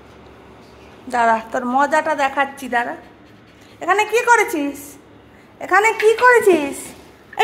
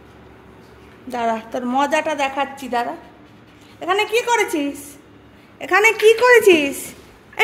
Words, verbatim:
দাঁড়া তোর মজাটা দেখাচ্ছি, দাঁড়া। এখানে কি করেছিস? এখানে কি করেছিস?